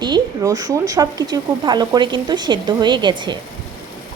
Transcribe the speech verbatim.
রসুন সব কিছু খুব ভালো করে কিন্তু সেদ্ধ হয়ে গেছে।